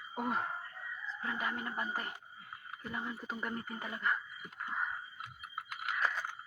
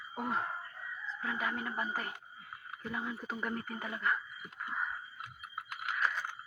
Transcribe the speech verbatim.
Oh, sobrang dami ng bantay. Kailangan ko itong gamitin talaga.